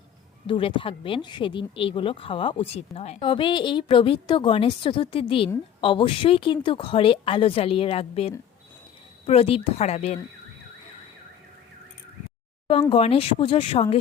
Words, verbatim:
দূরে থাকবেন, সেদিন এইগুলো খাওয়া উচিত নয়। তবে এই পবিত্র গণেশ চতুর্থীর দিন অবশ্যই কিন্তু ঘরে আলো জ্বালিয়ে রাখবেন, প্রদীপ ধরাবেন এবং গণেশ পুজোর সঙ্গে